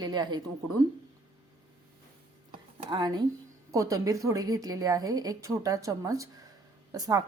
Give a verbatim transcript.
घेतलेले आहेत उकडून आणि कोथिंबीर थोडी घेतलेली आहे, एक छोटा चम्मच साखर